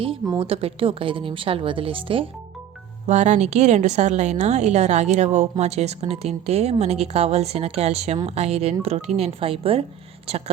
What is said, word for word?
మూత పెట్టి ఒక ఐదు నిమిషాలు వదిలేస్తే వారానికి రెండు సార్లు అయినా ఇలా రాగి రవ్వ ఉప్మా చేసుకుని తింటే మనకి కావాల్సిన calcium, iron, protein and fibre చక్కగా